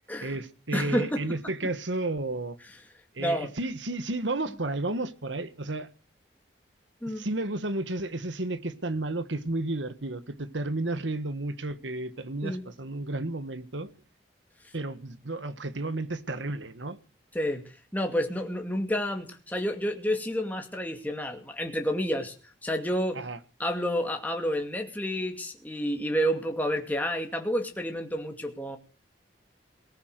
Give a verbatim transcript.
Este, en este caso, eh, No. sí, sí, sí, vamos por ahí, vamos por ahí. O sea, Mm. sí me gusta mucho ese, ese cine que es tan malo que es muy divertido, que te terminas riendo mucho, que terminas Mm. pasando un gran momento, pero pues, objetivamente es terrible, ¿no? Sí, no, pues no, nu- nunca, o sea, yo, yo, yo he sido más tradicional, entre comillas, o sea, yo Ajá, hablo, a- abro el Netflix y, y veo un poco a ver qué hay, tampoco experimento mucho con